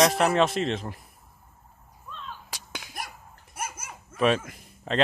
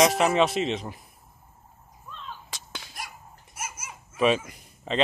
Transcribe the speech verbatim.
Last time y'all see this one. But